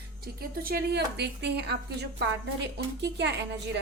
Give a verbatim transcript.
ठीक है, तो चलिए अब देखते हैं आपके जो पार्टनर है उनकी क्या एनर्जी